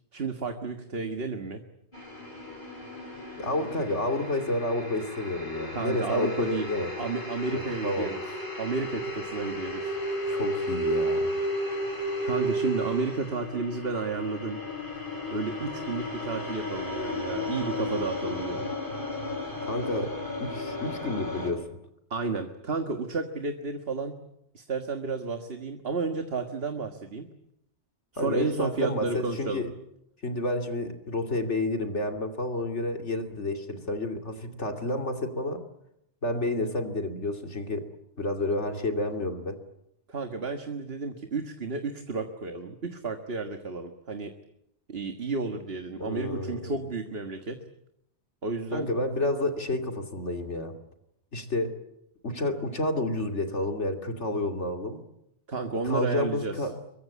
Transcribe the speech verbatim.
Şimdi farklı bir kıtaya gidelim mi? Avrupa, kanka, Avrupa'yı seven Avrupa'yı seviyorum ya. Kanka Neresi Avrupa Avrupa değil. değil ama. Am- Amerika'ya Tamam. gidiyoruz. Amerika kıtasına gidiyoruz. Çok iyi ya. Kanka şimdi Amerika tatilimizi ben ayarladım. Öyle üç günlük bir tatil yapalım. Yani iyi bir kafa dağıtalım diyorum. Kanka üç üç günlük mü diyorsun? Aynen. Kanka uçak biletleri falan istersen biraz bahsedeyim. Ama önce tatilden bahsedeyim. Kanka Sonra en önce son tatilden fiyatları bahset. konuşalım. Çünkü şimdi ben şimdi rotayı beğenirim, beğenmem falan, ona göre yerini de değiştiririz. Sen önce bir hafif bir tatilden bahset bana. Ben beğenirsem giderim, biliyorsun. Çünkü biraz böyle her şeyi beğenmiyorum ben. Kanka ben şimdi dedim ki üç güne üç durak koyalım. Üç farklı yerde kalalım. Hani iyi, iyi olur diye dedim. Amerika çünkü Hmm. çok büyük memleket. O yüzden Kanka ben biraz da şey kafasındayım ya. İşte uçak uçağa da ucuz bilet alalım, yani kötü hava yolunu alalım. kanka onları Kalacağımız ka ayarlayacağız.